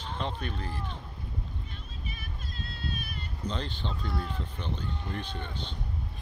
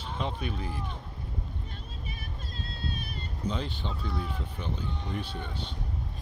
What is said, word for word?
Healthy lead. Nice healthy lead for Philly. What do you see this?